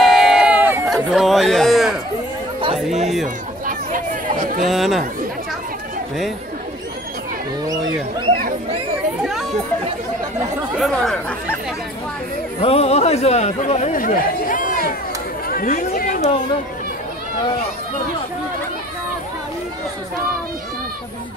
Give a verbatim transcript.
Joia! Aí, ó. Bacana. Né? Joia. Ô, ô, Joana, tudo bem, Joana? Ih, não tem não, né?